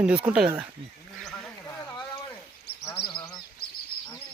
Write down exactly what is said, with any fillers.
చూసుకుంటా కదా.